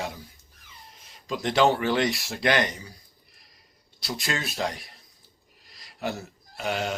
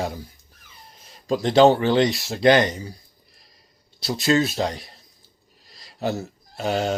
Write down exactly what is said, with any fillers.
at them. But they don't release the game till Tuesday. And uh,